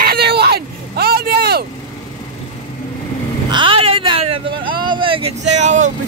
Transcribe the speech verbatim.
Another one! Oh no! Oh, there's not another one. Oh my goodness, I almost